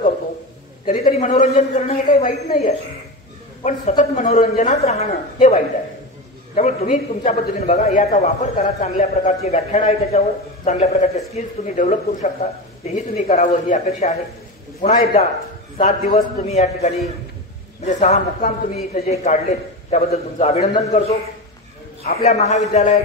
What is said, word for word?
करतो. कधीतरी मनोरंजन करणं हे काही वाईट नाही आहे, पण सतत मनोरंजनात राहणं हे वाईट आहे. त्यामुळे तुम्ही तुमच्या पद्धतीने बघा, याचा वापर करा. चांगल्या प्रकारचे व्याख्यान आहे त्याच्यावर, चांगल्या प्रकारचे स्किल्स तुम्ही डेव्हलप करू शकता, तेही तुम्ही करावं ही अपेक्षा आहे. पुन्हा एकदा सात दिवस तुम्ही या ठिकाणी म्हणजे सहा मुक्काम तुम्ही इथे जे काढलेत त्याबद्दल तुमचं अभिनंदन करतो. आपल्या महाविद्यालयात